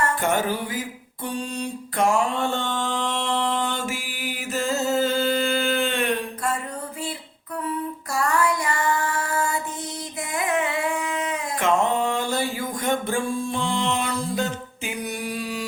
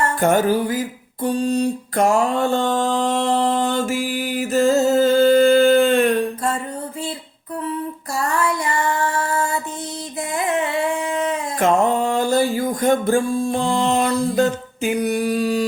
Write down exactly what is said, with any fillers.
கருவிற்கும் காலாதீத கருவிற்கும் காலாதீத காலயுக பிரம்மாண்டத்தின்